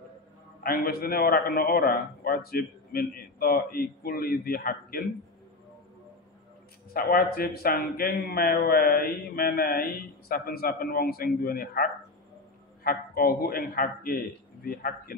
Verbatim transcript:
Ang mestine ora kena ora wajib min ita ikul idhi hakin sak wajib saking mewehi menehi saben-saben wong sing duweni hak hak kohu ing hakke di hakin